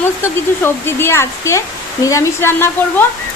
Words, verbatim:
সমস্ত কিছু সবজি দিয়ে আজকে নিরামিষ রান্না করব।